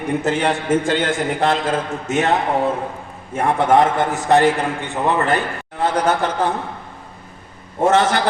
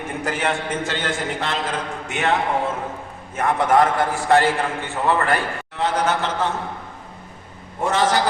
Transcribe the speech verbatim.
दिनचर्या दिनचर्या से निकाल कर दिया और यहाँ पधार कर इस कार्यक्रम की शोभा बढ़ाई। धन्यवाद अदा करता हूँ और आशा